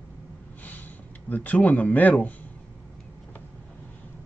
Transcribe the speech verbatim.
The two in the middle.